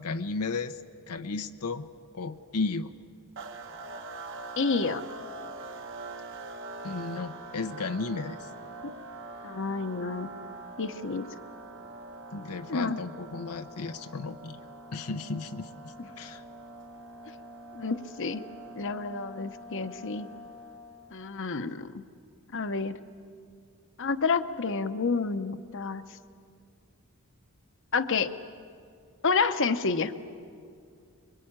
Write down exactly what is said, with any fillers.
Ganímedes, Calisto o Io. Io. No, es Ganímedes. Ay, no. Difícil. Le falta un poco más de astronomía. Sí, la verdad es que sí. Mm, a ver, otras preguntas. Ok, una sencilla.